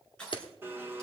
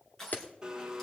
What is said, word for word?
(no speech)